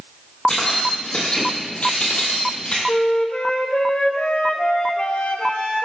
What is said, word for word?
(no speech)